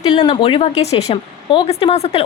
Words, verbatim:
ിൽ നിന്നും ഒഴിവാക്കിയ ശേഷം ഓഗസ്റ്റ് മാസത്തിൽ